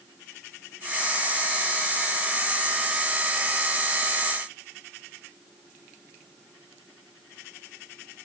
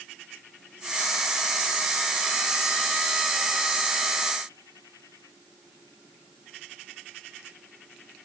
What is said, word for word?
(no speech)